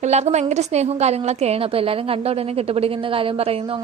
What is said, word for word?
എല്ലാവർക്കും ഭയങ്കര സ്നേഹവും കാര്യങ്ങളൊക്കെയാണ്. അപ്പോൾ എല്ലാവരും കണ്ട ഉടനെ കെട്ടുപിടിക്കുന്ന കാര്യം പറയുന്നു.